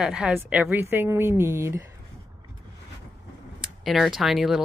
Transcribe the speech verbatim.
that has everything we need in our tiny little